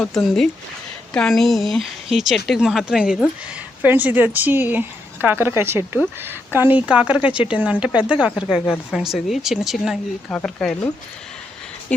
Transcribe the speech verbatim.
అవుతుంది, కానీ ఈ చెట్టుకి మాత్రం లేదు ఫ్రెండ్స్. ఇది వచ్చి కాకరకాయ చెట్టు, కానీ ఈ కాకరకాయ చెట్టు ఏంటంటే పెద్ద కాకరకాయ కాదు ఫ్రెండ్స్, ఇది చిన్న చిన్న ఈ కాకరకాయలు.